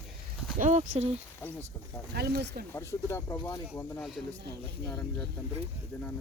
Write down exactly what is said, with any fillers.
పరిశుద్ధుడా ప్రభువా నీకు వందనాలు చెల్లిస్తున్నాం. లక్ష్మీనారాయణ గారి తండ్రి దినాన్ని